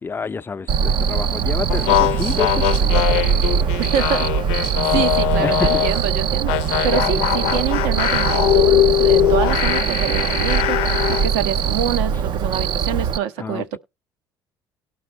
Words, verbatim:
Ya, ya sabes, este trabajo, llévate sí, sí, sí, claro, yo entiendo, yo entiendo. Pero sí, sí tiene internet en todos los- en todas las zonas de almacenamiento, lo que es áreas comunes, lo que son habitaciones, todo está Ah, ok. cubierto.